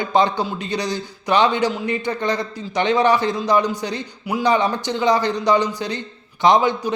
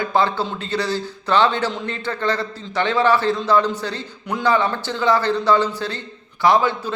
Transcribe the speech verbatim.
பார்க்க முடிகிறது. திராவிட முன்னேற்ற கழகத்தின் தலைவராக இருந்தாலும் சரி, முன்னாள் அமைச்சர்களாக இருந்தாலும் சரி, காவல்துறை